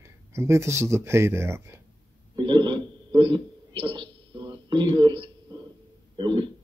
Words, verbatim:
I believe this is the paid app.